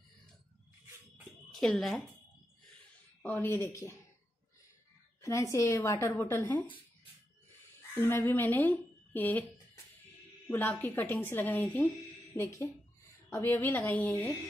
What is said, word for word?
खिल रहा है। और ये देखिए फ्रेंड्स, ये वाटर बोतल है, इनमें भी मैंने ये गुलाब की कटिंग्स लगाई थी। देखिए अभी अभी लगाई हैं ये।